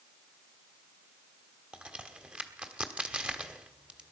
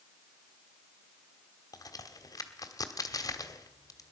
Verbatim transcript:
(no speech)